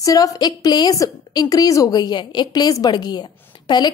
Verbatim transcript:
सिर्फ एक place increase हो गई है, एक प्लेस बढ़ गई है। पहले